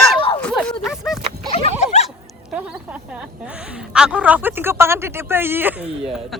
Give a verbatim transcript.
Aku Rafid tinggal pangan dedek bayi. Iya.